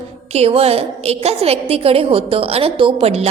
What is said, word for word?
केवळ एकाच व्यक्तीकडे होतं आणि तो पडला.